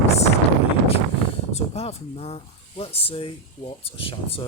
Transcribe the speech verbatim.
this stage. So apart from that, let's see what a shatter